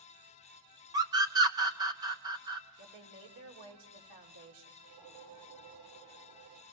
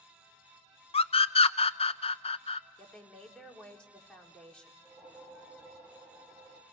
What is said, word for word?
Yet they made their way to the foundation.